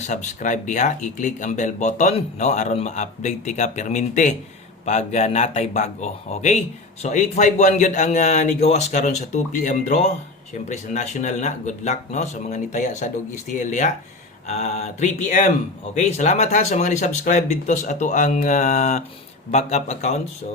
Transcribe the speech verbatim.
subscribe diha, i-click ang bell button, no, aron ma-update ka permente pag uh, natay bago. Okay? So eight five one gyud ang uh, nigawas karon sa two P M draw. Syempre sa national na, good luck, no, sa mga nitaya sa Dog East T L diha. Uh, three P M Okay? Salamat ha sa mga ni-subscribe dito sa ato ang uh, backup account. So